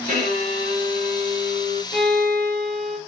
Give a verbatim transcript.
(no speech)